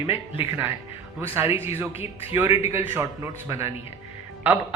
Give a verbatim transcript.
में लिखना है, वो सारी चीज़ों की थियोरेटिकल शॉर्ट नोट्स बनानी है। अब